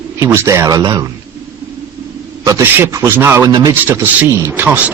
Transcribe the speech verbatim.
He was there alone. But the ship was now in the midst of the sea, tossed